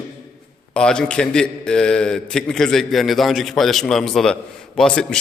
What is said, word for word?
ağacın kendi e, teknik özelliklerini daha önceki paylaşımlarımızda da bahsetmiştim.